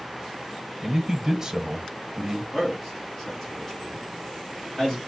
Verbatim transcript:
And if he did so, would he? First, as